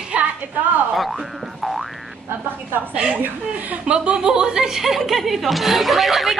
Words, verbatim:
Ito. Papakita ko sa inyo. Mabubuhusan siya ng ganito. Malamig